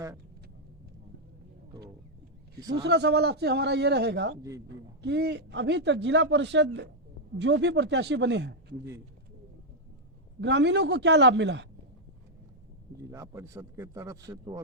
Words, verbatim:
तो दूसरा सवाल आपसे हमारा ये रहेगा जी, जी। कि अभी तक जिला परिषद जो भी प्रत्याशी बने हैं जी, ग्रामीणों को क्या लाभ मिला? जिला परिषद के तरफ से तो